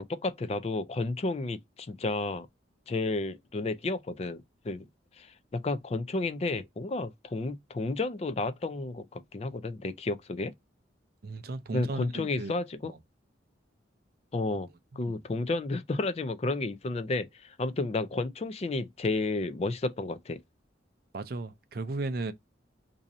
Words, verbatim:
똑같아. 나도 권총이 진짜 제일 눈에 띄었거든. 그 약간 권총인데 뭔가 동, 동전도 나왔던 것 같긴 하거든. 내 기억 속에. 동전 그 동전은 권총이 그 어, 쏴지고, 어, 그 음, 동전도 떨어지고 그런 게 있었는데, 아무튼 난 권총신이 제일 멋있었던 것 같아. 맞아. 결국에는